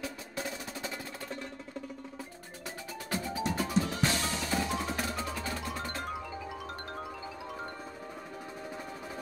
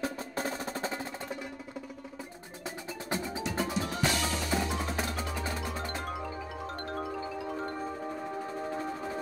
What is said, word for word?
(no speech)